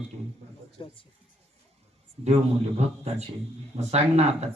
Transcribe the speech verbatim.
देव म्हणले भक्ताचे. मग सांग ना आता